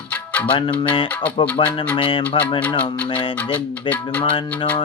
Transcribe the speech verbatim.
one में उपवन में भवनों में दिव्य विमानों